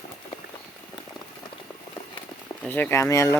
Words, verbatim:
দর্শক আমি আল্লাহ